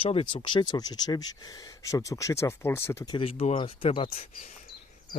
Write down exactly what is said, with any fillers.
deszczowej cukrzycą czy czymś. Zresztą cukrzyca w Polsce to kiedyś była temat